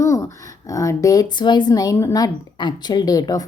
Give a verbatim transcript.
dates wise nine నా actual date of